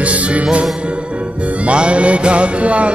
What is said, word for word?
mai legato al